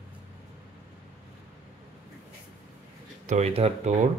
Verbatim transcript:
तो इधर डोर